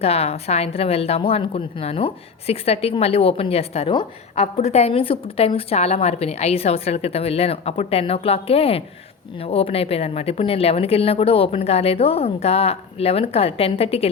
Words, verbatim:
ఇంకా సాయంత్రం వెళ్దాము అనుకుంటున్నాను. సిక్స్ థర్టీకి మళ్ళీ ఓపెన్ చేస్తారు. అప్పుడు టైమింగ్స్ ఇప్పుడు టైమింగ్స్ చాలా మారిపోయినాయి. ఐదు సంవత్సరాల క్రితం వెళ్ళాను, అప్పుడు టెన్ ఓ క్లాక్కే ఓపెన్ అయిపోయేది అనమాట. ఇప్పుడు నేను లెవెన్కి వెళ్ళినా కూడా ఓపెన్ కాలేదు. ఇంకా లెవెన్ కా టెన్ థర్టీకి